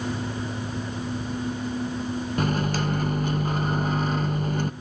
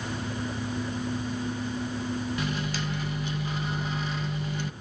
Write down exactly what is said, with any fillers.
(no speech)